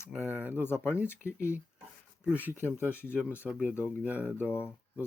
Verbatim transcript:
do zapalniczki i plusikiem też idziemy sobie do, do, do